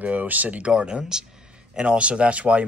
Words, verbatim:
Go City Gardens. And also that's why you